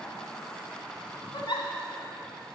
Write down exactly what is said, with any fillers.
(no speech)